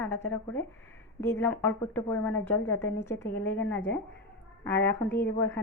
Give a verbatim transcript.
নাড়াচাড়া করে দিয়ে দিলাম অল্প একটু পরিমাণে জল যাতে নিচে থেকে লেগে না যায়। আর এখন দিয়ে দেবো এখানে